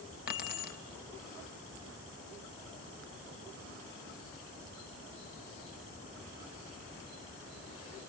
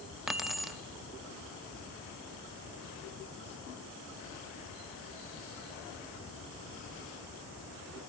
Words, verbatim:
(no speech)